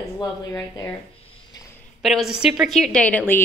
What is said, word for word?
It's lovely right there. But it was a super cute date at least.